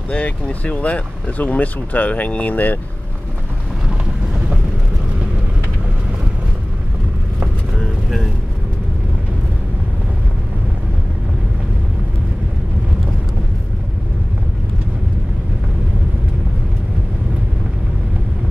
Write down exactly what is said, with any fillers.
There, can you see all that? There's all mistletoe hanging in there. Okay.